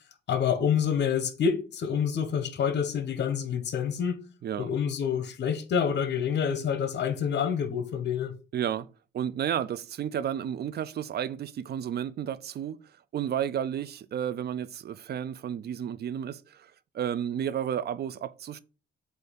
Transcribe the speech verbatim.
Aber umso mehr es gibt, umso verstreuter sind die ganzen Lizenzen und Ja. umso schlechter oder geringer ist halt das einzelne Angebot von denen. Ja, und na ja, das zwingt ja dann im Umkehrschluss eigentlich die Konsumenten dazu, unweigerlich, äh, wenn man jetzt, äh, Fan von diesem und jenem ist, ähm, mehrere Abos abzusch